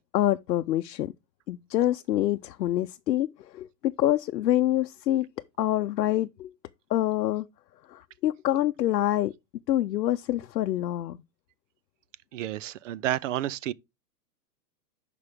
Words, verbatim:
or permission. It just needs honesty because when you sit or write, uh, you can't lie to yourself for long. Yes, uh, that honesty